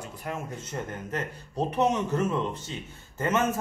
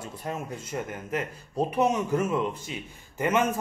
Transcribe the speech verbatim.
정도 사용을 해주셔야 되는데 보통은 그런 거 없이 대만산